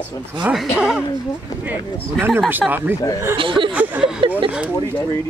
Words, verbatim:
Huh? Well, that never stopped me.